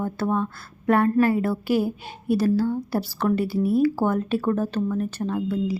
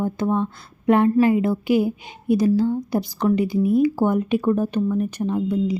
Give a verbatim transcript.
ಅಥವಾ ಪ್ಲಾಂಟ್ನ ಇಡೋಕ್ಕೆ ಇದನ್ನು ತರಿಸ್ಕೊಂಡಿದ್ದೀನಿ. ಕ್ವಾಲಿಟಿ ಕೂಡ ತುಂಬಾ ಚೆನ್ನಾಗಿ ಬಂದಿದೆ.